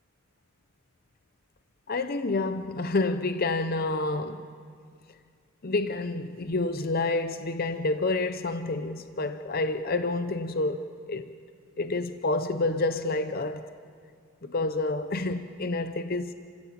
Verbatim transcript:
I think yeah, we can uh, we can use lights, we can decorate some things, but I I don't think so. It it is possible just like Earth, because uh, in Earth it is